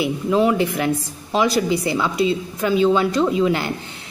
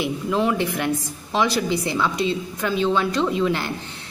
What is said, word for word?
No difference. All should be same up to you, from U one to U nine.